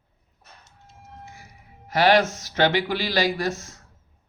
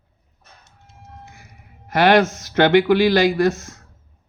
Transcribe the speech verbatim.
has trabeculae like this.